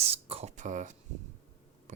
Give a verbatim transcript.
copper